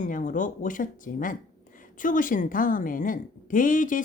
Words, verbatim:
영으로 오셨지만 죽으신 다음에는 대제